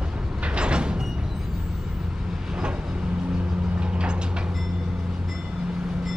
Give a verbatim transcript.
(no speech)